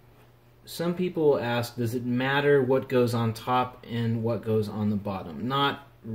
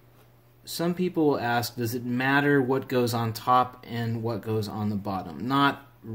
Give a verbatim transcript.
some people will ask, does it matter what goes on top and what goes on the bottom? Not